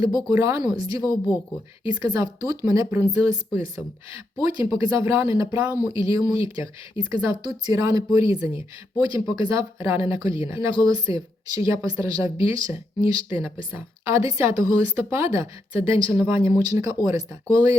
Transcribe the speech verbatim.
глибоку рану з лівого боку і сказав: тут мене пронзили списом. Потім показав рани на правому і лівому ліктях і сказав: тут ці рани порізані. Потім показав рани на колінах і наголосив, що я постраждав більше, ніж ти написав. А десятого листопада, це день шанування мученика Ореста, коли